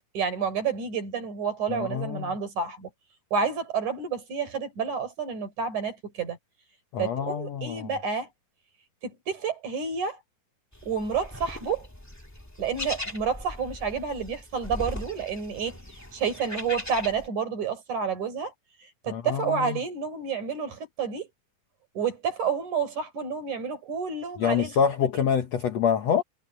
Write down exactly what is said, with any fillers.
يعني معجبة بيه جدا وهو طالع ونزل من اه عند صاحبه، وعايزة تقرب له، بس هي خدت بالها اصلا انه بتاع بنات وكده. فتقوم ايه اه بقى، تتفق هي ومرات صاحبه، لان مرات صاحبه مش عاجبها اللي بيحصل ده برضو، لان ايه، شايفة ان هو بتاع بنات وبرضو بيأثر على جوزها. فاتفقوا اه عليه انهم يعملوا الخطة دي، واتفقوا هم وصاحبه انهم يعملوا كلهم يعني عليه صاحبه الخطة دي. كمان اتفق معه؟